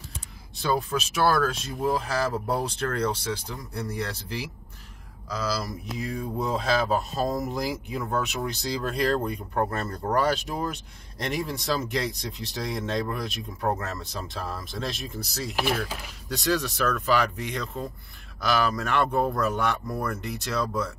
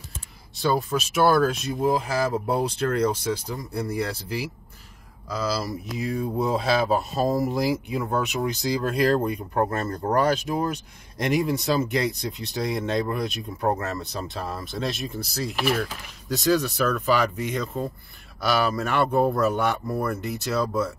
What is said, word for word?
So for starters, you will have a Bose stereo system in the S V. Um, you will have a HomeLink universal receiver here where you can program your garage doors, and even some gates. If you stay in neighborhoods, you can program it sometimes. And as you can see here, this is a certified vehicle, um, and I'll go over a lot more in detail, but